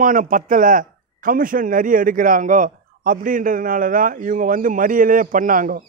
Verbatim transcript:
பத்தலை, கமிஷன் நிறைய எடுக்கிறாங்க அப்படின்றதுனால தான் இவங்க வந்து மறியலே பண்ணாங்க.